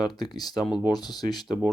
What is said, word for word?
Artık İstanbul borsası işte borsa